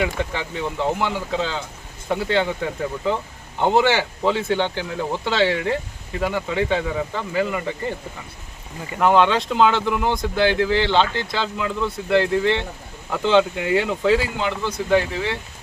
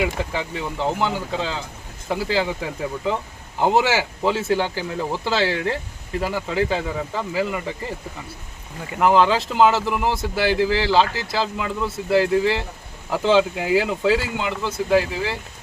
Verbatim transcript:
ಆಡಳಿತಕ್ಕಾಗಲಿ ಒಂದು ಅವಮಾನಕರ ಸಂಗತಿ ಆಗುತ್ತೆ ಅಂತ ಹೇಳ್ಬಿಟ್ಟು ಅವರೇ ಪೊಲೀಸ್ ಇಲಾಖೆ ಮೇಲೆ ಒತ್ತಡ ಹೇಳಿ ಇದನ್ನು ತಡೀತಾ ಇದ್ದಾರೆ ಅಂತ ಮೇಲ್ನೋಟಕ್ಕೆ ಎತ್ತು ಕಾಣಿಸುತ್ತೆ. ನಾವು ಅರೆಸ್ಟ್ ಮಾಡಿದ್ರೂ ಸಿದ್ಧ ಇದ್ದೀವಿ, ಲಾಠಿ ಚಾರ್ಜ್ ಮಾಡಿದ್ರು ಸಿದ್ಧ ಇದ್ದೀವಿ, ಅಥವಾ ಏನು ಫೈರಿಂಗ್ ಮಾಡಿದ್ರು ಸಿದ್ಧ ಇದ್ದೀವಿ.